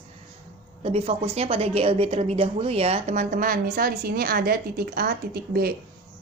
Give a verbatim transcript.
Lebih fokusnya pada G L B terlebih dahulu ya, teman-teman. Misal di sini ada titik A, titik B.